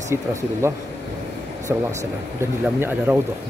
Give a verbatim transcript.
Masjid Rasulullah sallallahu alaihi wasallam, dan di dalamnya ada raudhah.